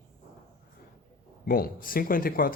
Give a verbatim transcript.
Bom, cinquenta e quatro